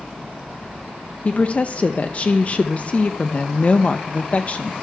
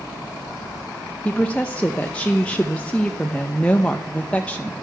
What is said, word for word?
He protested that she should receive from him no mark of affection.